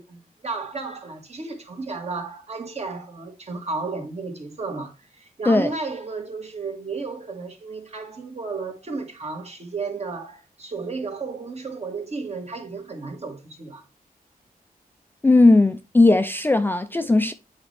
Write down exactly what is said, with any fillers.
让让出来，其实是成全了安茜和陈豪演的那个角色嘛。然后另外一个就是也有可能是因为他经过了这么长时间的所谓的后宫生活的浸润，他已经很难走出去了。嗯，也是哈，这层是